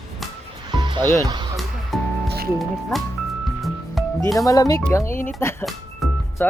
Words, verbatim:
So, ayun. Init na. Hindi na malamig, ang init na. So,